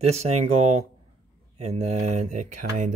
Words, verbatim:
this angle, and then it kind